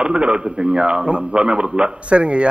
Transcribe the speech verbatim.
மருந்து கடை வச்சிருக்கீங்க சமயபுரத்துல. சரிங்க ஐயா.